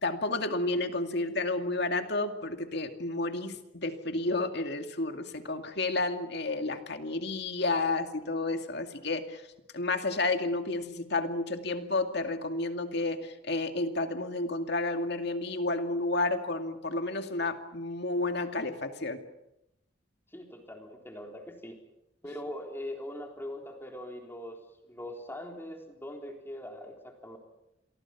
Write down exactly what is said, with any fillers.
tampoco te conviene conseguirte algo muy barato porque te morís de frío en el sur, se congelan eh, las cañerías y todo eso, así que más allá de que no pienses estar mucho tiempo, te recomiendo que eh, tratemos de encontrar algún Airbnb o algún lugar con por lo menos una muy buena calefacción. Sí, totalmente, la verdad que sí. Pero eh, una pregunta, pero ¿y los, los Andes dónde queda exactamente?